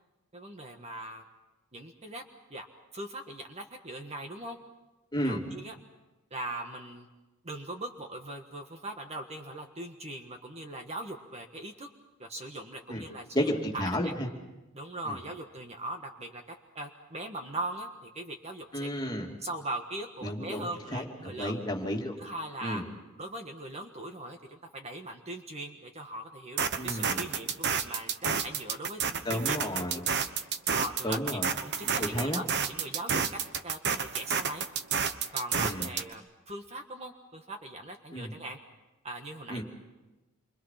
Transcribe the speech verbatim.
Cái vấn đề mà những cái rác dạ, phương pháp để giảm rác thải nhựa này, đúng hông? Đầu Ừm. tiên á là mình đừng có bước vội về về phương pháp, bạn đầu tiên phải là tuyên truyền và cũng như là giáo dục về cái ý thức và sử dụng rạc cũng Ừm, như là sử giáo dục dụng từ tái nhỏ luôn rác. ha. Đúng rồi, Ừm. giáo dục từ nhỏ, đặc biệt là các, a, bé mầm non á, thì cái việc giáo dục sẽ Ừm. sâu vào ký ức của bạn Đúng, bé đúng, hơn chính là xác, những người hợp lớn. lý, đồng ý luôn. Thứ hai là Ừm. đối với những người lớn tuổi rồi á, thì chúng ta phải đẩy mạnh tuyên truyền để cho họ có thể hiểu được cái sự nguy Ừm. hiểm của việc mà rác thải nhựa đối với thiên Đúng nhiên. rồi. Ờ, từ đó Đúng thì rồi, cũng chính là thì những người thấy á lớn là những người giáo dục các, a, thế hệ trẻ sau này. Còn vấn Ừm. đề, ờ, phương pháp, đúng hông? Phương pháp để giảm rác thải nhựa Ừm. chẳng hạn, à, như hồi nãy Ừm.